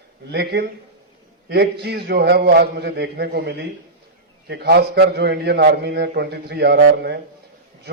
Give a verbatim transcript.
लेकिन एक चीज जो है वो आज मुझे देखने को मिली कि खासकर जो इंडियन आर्मी ने तेईस आर आर ने